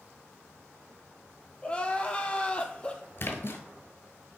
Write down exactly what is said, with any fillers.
(no speech)